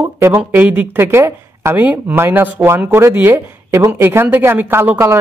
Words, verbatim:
এবং এই দিক থেকে আমি মাইনাস ওয়ান করে দিয়ে এবং এখান থেকে আমি কালো কালার